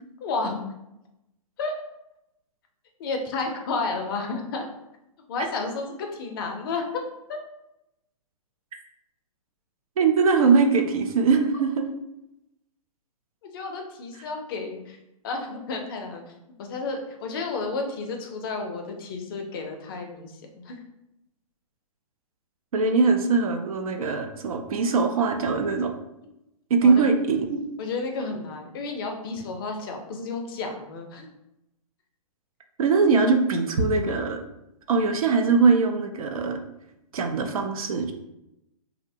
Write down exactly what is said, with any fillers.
哇，你也太快了吧！我还想说这个挺难的。哎，你真的很会给提示。我觉得我的提示要给，啊，太难了。我猜是，我觉得我的问题是出在我的提示给的太明显了。我觉得你很适合做那个什么比手画脚的那种，一定会赢。我觉得那个很难，因为你要比手画脚，不是用讲的。对，但是你要去比出那个，哦，有些还是会用那个讲的方式，